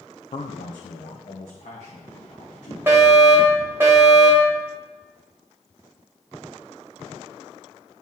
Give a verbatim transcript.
heard once more, almost passionately.